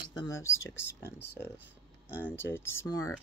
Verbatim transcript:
the most expensive, and it's more